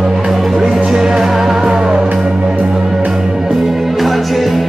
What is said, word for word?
Reaching out, touching